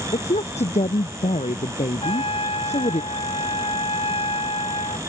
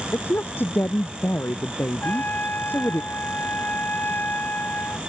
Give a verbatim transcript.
It's not to Daddy bury the baby, so would it?